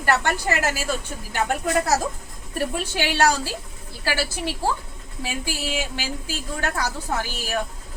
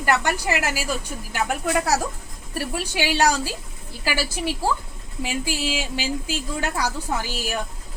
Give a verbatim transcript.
Double shade అనేది వచ్చింది, double కూడా కాదు త్రిబుల్ షేడ్ లా ఉంది. ఇక్కడ వచ్చి మీకు మెంతి మెంతి కూడా కాదు సారీ